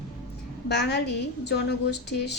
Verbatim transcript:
বাঙালি জনগোষ্ঠীর